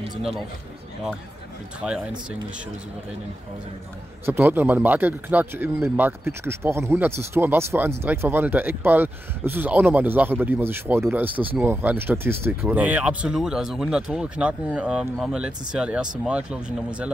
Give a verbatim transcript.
Und sind dann auch ja, mit drei eins, denke ich, souverän in die Pause gegangen. Jetzt habt ihr heute noch mal eine Marke geknackt, eben mit Marc Pitsch gesprochen, hundertstes Tor. Was für ein direkt verwandelter Eckball. Das ist auch noch mal eine Sache, über die man sich freut, oder ist das nur reine Statistik? Oder? Nee, absolut. Also hundert Tore knacken ähm, haben wir letztes Jahr das erste Mal, glaube ich, in der Mosella